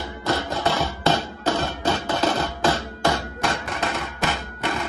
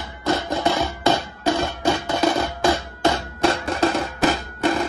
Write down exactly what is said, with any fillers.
(no speech)